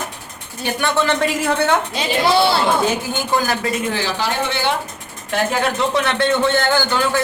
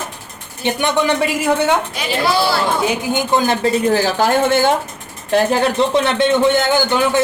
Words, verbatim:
कितना कोण नब्बे डिग्री होगा? एक ही कोण नब्बे डिग्री होगा। काहे होगा? तो ऐसे अगर दो कोण नब्बे हो जाएगा तो दोनों का